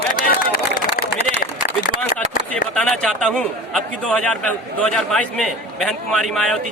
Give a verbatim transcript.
मेरे विद्वान साथियों से बताना चाहता हूँ, अब की दो हजार बाईस में बहन कुमारी मायावती